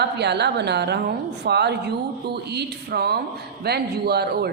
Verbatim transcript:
प्याला बना रहा हूँ for you to eat from when you are old.